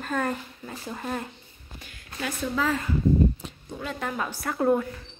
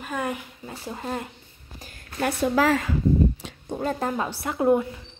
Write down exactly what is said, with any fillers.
hai, mã số hai. Mã số ba cũng là tam bảo sắc luôn.